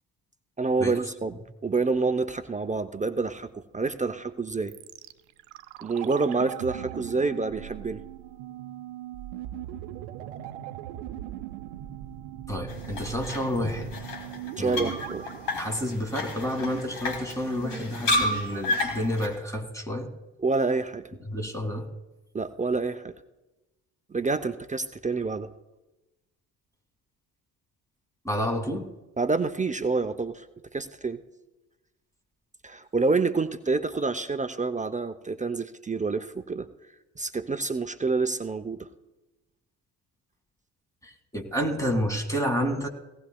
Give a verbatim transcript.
انا وهو بقينا بس اصحاب، وبقينا بنقعد نضحك مع بعض، بقيت بضحكه، عرفت اضحكه ازاي، وبمجرد ما عرفت اضحكه ازاي بقى بيحبني. طيب انت اشتغلت شهر واحد، شهر يعني واحد أهو. حاسس بفرق بعد ما انت اشتغلت الشهر الواحد ده؟ حاسس ان الدنيا بقت اخف شويه ولا اي حاجه. قبل الشهر ده؟ لا ولا اي حاجه، رجعت انتكست تاني بعدها. بعدها على طول؟ بعدها مفيش، اه يعتبر انتكست تاني. ولو اني كنت ابتديت اخد على الشارع شويه بعدها، وابتديت انزل كتير والف وكده، بس كانت نفس المشكله لسه موجوده. يبقى انت المشكله عندك